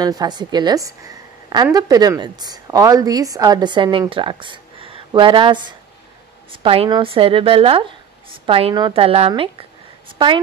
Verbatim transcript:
fasciculus and the pyramids. All these are descending tracts, whereas spinocerebellar, spinothalamic, spino